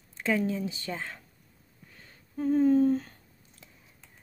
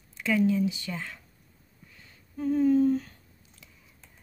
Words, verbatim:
Ganyan siya. Hmm.